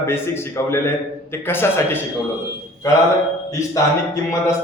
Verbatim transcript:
Basic शिकवलेले आहेत ते कशासाठी शिकवलं होतं कळालं. ही स्थानिक किंमत